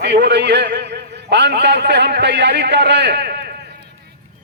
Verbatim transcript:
हो रही है। पांच साल से हम तैयारी कर रहे हैं।